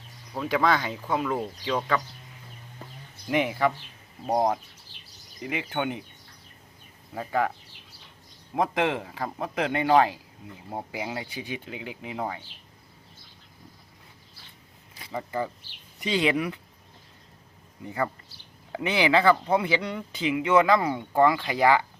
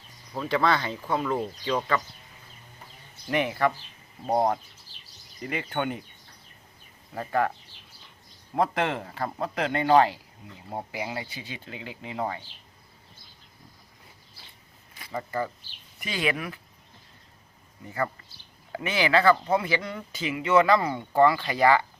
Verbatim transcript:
ผมจะมาให้ความรู้เกี่ยวกับนี่ครับบอร์ดอิเล็กทรอนิกส์แล้วก็มอเตอร์ครับมอเตอร์น้อยๆนี่หม้อแปลงในชิ้นๆเล็กๆน้อยๆแล้วก็ที่เห็นนี่ครับนี่นะครับผมเห็นถิ่งโยน้ำกองขยะ